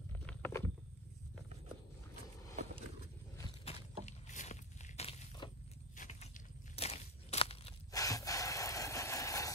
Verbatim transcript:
(no speech)